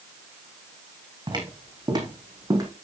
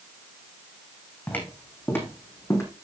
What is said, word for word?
(no speech)